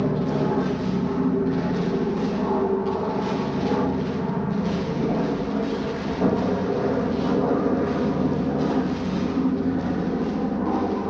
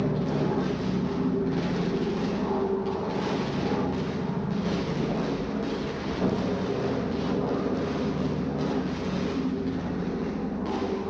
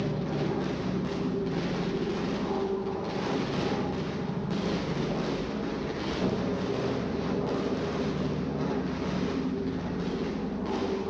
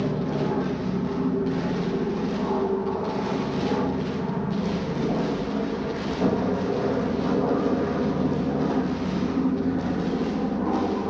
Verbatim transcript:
(no speech)